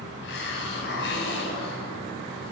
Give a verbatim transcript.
(no speech)